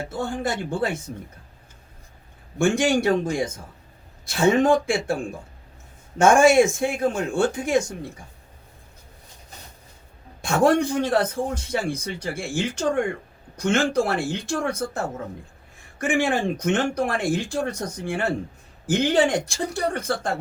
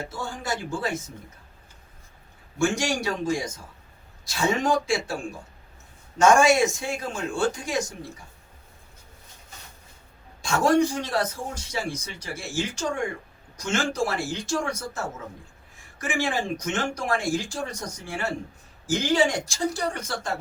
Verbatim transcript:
또 한 가지 뭐가 있습니까? 문재인 정부에서 잘못됐던 것, 나라의 세금을 어떻게 했습니까? 박원순이가 서울시장 있을 적에 일조를 구 년 동안에 일조를 썼다고 그럽니다. 그러면은 구 년 동안에 일조를 썼으면은 일 년에 천조를 썼다고